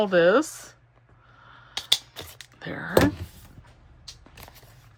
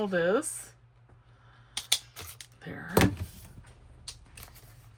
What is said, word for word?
this. There.